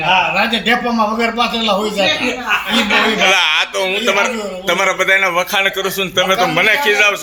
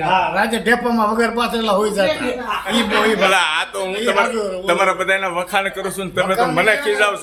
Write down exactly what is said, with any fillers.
રાજે ડેપોમાં વગર પાથરેલા હોય જાય. આ તો હું તમારા તમારા બધાના વખાણ કરું છું ને તમે તો મને ખીજાવ